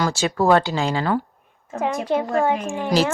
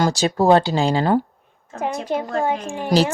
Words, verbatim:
చెప్పు వాటినైనను